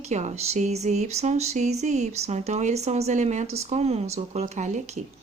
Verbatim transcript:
aqui, ó, x e y, x e y. Então, eles são os elementos comuns. Vou colocar ele aqui.